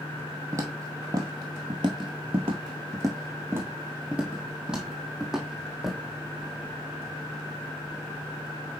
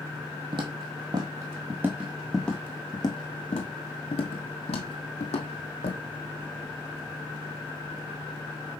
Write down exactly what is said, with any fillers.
(no speech)